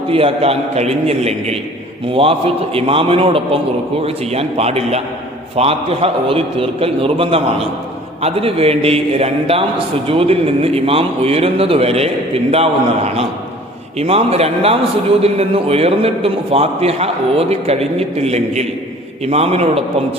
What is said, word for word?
പൂർത്തിയാക്കാൻ കഴിഞ്ഞില്ലെങ്കിൽ മുവാഫിഖ് ഇമാമിനോടൊപ്പം റുക്കൂ ചെയ്യാൻ പാടില്ല. ഫാത്തിഹ ഓതി തീർക്കൽ നിർബന്ധമാണ്. അതിനുവേണ്ടി രണ്ടാം സുജൂദിൽ നിന്ന് ഇമാം ഉയരുന്നതുവരെ പിന്താവുന്നതാണ്. ഇമാം രണ്ടാം സുജൂദിൽ നിന്ന് ഉയർന്നിട്ടും ഫാത്തിഹ ഓതി കഴിഞ്ഞിട്ടില്ലെങ്കിൽ ഇമാമിനോടൊപ്പം